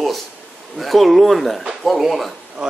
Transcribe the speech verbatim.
Né? Coluna. Coluna.